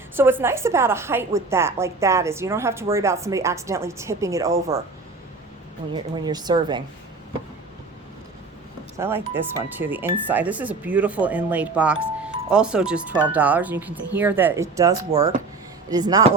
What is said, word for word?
So what's nice about a height with that, like that, is you don't have to worry about somebody accidentally tipping it over when you're, when you're serving. So I like this one too, the inside. This is a beautiful inlaid box, also just twelve dollars. You can hear that it does work. It is not